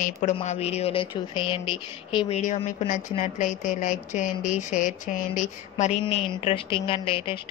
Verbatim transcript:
ఇప్పుడు మా వీడియోలో చూసేయండి। ఈ వీడియో మీకు నచ్చినట్లయితే లైక్ చేయండి, షేర్ చేయండి। మరిన్ని ఇంట్రెస్టింగ్ అండ్ లేటెస్ట్